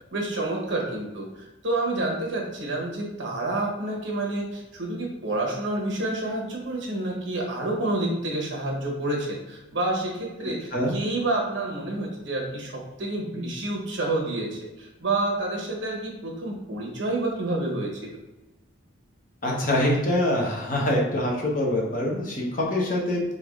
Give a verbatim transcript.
বেশ চমৎকার কিন্তু। তো আমি জানতে চাচ্ছিলাম যে তারা আপনাকে মানে শুধু কি পড়াশোনার বিষয়ে সাহায্য করেছেন নাকি আরো কোনো দিক থেকে সাহায্য করেছেন? বা সেক্ষেত্রে আচ্ছা। কেই বা আপনার মনে হয়েছে যে আরকি সবথেকে বেশি উৎসাহ দিয়েছে? বা তাদের সাথে আরকি প্রথম পরিচয়ই বা কিভাবে হয়েছিল? আচ্ছা, এটা একটু হাস্যকর ব্যাপার। শিক্ষকের সাথে